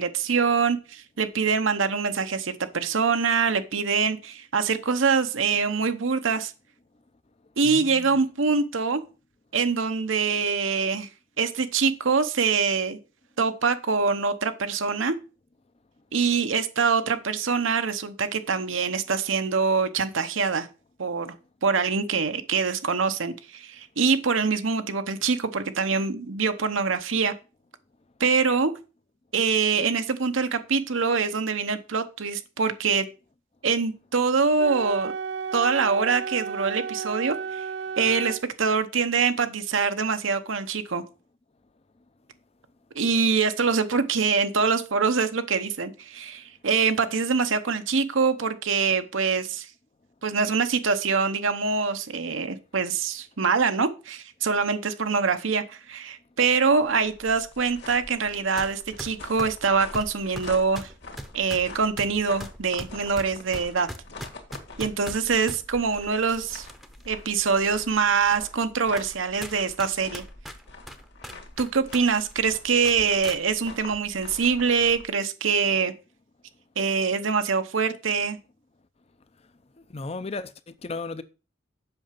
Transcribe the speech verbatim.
dirección, le piden mandarle un mensaje a cierta persona, le piden hacer cosas eh, muy burdas. Y llega un punto en donde este chico se topa con otra persona y esta otra persona resulta que también está siendo chantajeada por, por alguien que, que desconocen y por el mismo motivo que el chico, porque también vio pornografía. Pero eh, en este punto del capítulo es donde viene el plot twist, porque en todo, toda la hora que duró el episodio, el espectador tiende a empatizar demasiado con el chico. Y esto lo sé porque en todos los foros es lo que dicen. Eh, empatizas demasiado con el chico porque pues, pues no es una situación, digamos, eh, pues mala, ¿no? Solamente es pornografía. Pero ahí te das cuenta que en realidad este chico estaba consumiendo eh, contenido de menores de edad. Y entonces es como uno de los episodios más controversiales de esta serie. ¿Tú qué opinas? ¿Crees que es un tema muy sensible? ¿Crees que eh, es demasiado fuerte? No, mira, es que no, no te